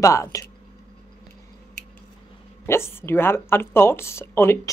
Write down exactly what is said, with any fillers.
bad. Yes, do you have other thoughts on it?